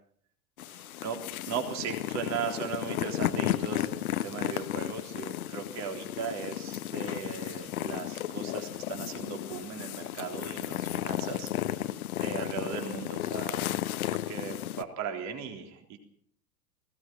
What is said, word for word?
No, no, pues sí, suena, suena muy interesante y todo el tema de videojuegos. Yo creo que ahorita es de las cosas que están haciendo boom en el mercado y en las finanzas de alrededor del mundo. O sea, creo que va para bien y, y